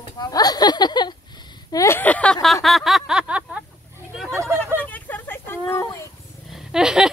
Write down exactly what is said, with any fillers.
Hindi mo naman ako nag-exercise ng two weeks.